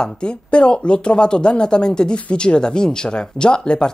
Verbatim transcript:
però l'ho trovato dannatamente difficile da vincere. Già le partite